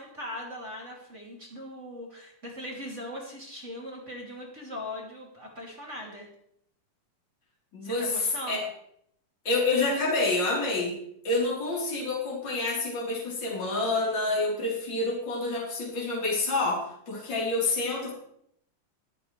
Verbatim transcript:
sentada lá na frente do, da televisão assistindo, não perdi um episódio, apaixonada. Você, Você tá é, eu, eu já acabei, eu amei. Eu não consigo acompanhar assim uma vez por semana, eu prefiro quando eu já consigo ver de uma vez só, porque aí eu sento,